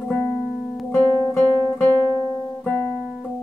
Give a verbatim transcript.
(no speech)